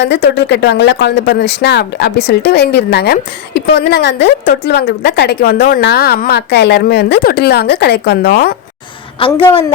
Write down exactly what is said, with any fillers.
வந்து தொட்டில் கட்டுவாங்கல்ல குழந்தை பிறந்துச்சுன்னா அப்படி அப்படி சொல்லிட்டு வேண்டியிருந்தாங்க. இப்போ வந்து நாங்கள் வந்து தொட்டில் வாங்குறதுக்கு தான் கடைக்கு வந்தோம். நான் அம்மா அக்கா எல்லாருமே வந்து தொட்டில் வாங்க கடைக்கு வந்தோம். அங்கே வந்து